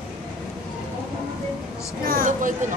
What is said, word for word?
どこ行くの？